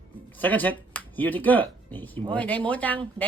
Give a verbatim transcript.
second check ฮิวทิกเกอร์นี่ฮิโมโอ้ยไดโมจังได